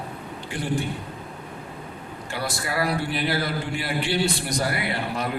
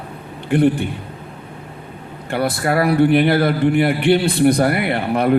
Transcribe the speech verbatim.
geluti. Kalau sekarang dunianya adalah dunia games misalnya, ya melalui